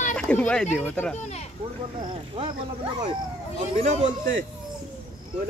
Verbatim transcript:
भाई देवतरा कौन बोल रहा है? वह बोला बोला भाई, हम बिना बोलते